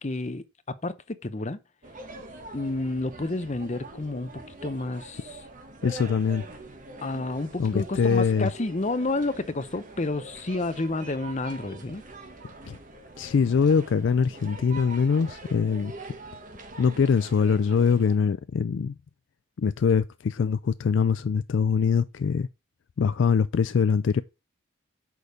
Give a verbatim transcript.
que aparte de que dura, mm, lo puedes vender como un poquito más, Eso también. a un poquito, Aunque un costo más esté... casi, no, no es lo que te costó, pero sí arriba de un Android, ¿eh? Sí, yo veo que acá en Argentina al menos eh, no pierden su valor. Yo veo que en el- en- me estuve fijando justo en Amazon de Estados Unidos que bajaban los precios de lo anterior